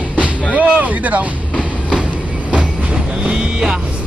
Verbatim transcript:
सीधे डाउन।